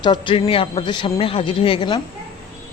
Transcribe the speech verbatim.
চচ্চড়ি নিয়ে আপনাদের সামনে হাজির হয়ে গেলাম।